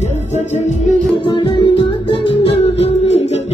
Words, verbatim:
ఎంత చెల్లిలు మనల్ని